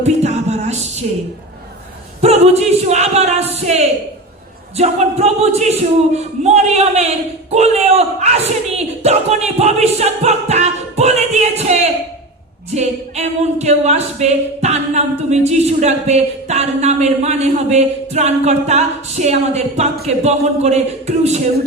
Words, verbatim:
পিতা আবার আসছে, প্রভু যিশু আবার আসছে। যখন প্রভু যিশু মরিয়মের কোলেও আসেনি, তখনই ভবিষ্যৎবক্তা বলে দিয়েছে যে এমন কেউ আসবে, তার নাম তুমি যিশু রাখবে। তার নামের মানে হবে ত্রাণকর্তা। সে আমাদের পাপকে বহন করে ক্রুশে